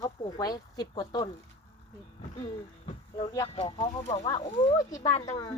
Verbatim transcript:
เขาปลูกไว้สิบกว่าต้นอืมเราเรียกบอกเขาเขาบอกว่าโอ้ที่บ้านตั้ง